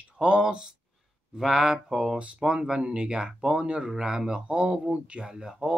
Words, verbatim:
هاست و پاسبان و نگهبان رمه ها و گله ها